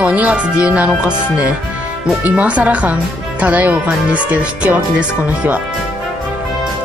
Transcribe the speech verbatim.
にがつじゅうなのかっすね。もう今更感漂う感じですけど、引き分けです、この日は。